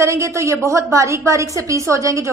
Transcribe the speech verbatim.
करेंगे तो ये बहुत बारीक बारीक से पीस हो जाएंगे। जो